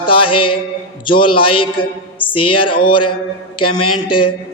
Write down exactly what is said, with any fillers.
है जो like share और कमेंट